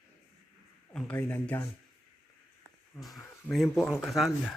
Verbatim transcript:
ang kainan dyan. Uh, ngayon po ang kasal.